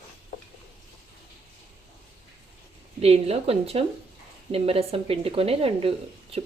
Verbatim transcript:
దీనిలో కొంచెం నిమ్మరసం పిండుకొని రెండు